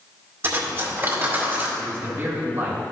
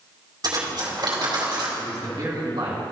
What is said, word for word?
It is the very life